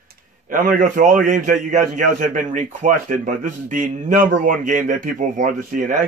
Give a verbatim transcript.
And I'm going to go through all the games that you guys and gals have been requested, but this is the number one game that people have wanted to see. And